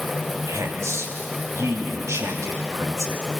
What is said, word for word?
Hence, the enchanted princess.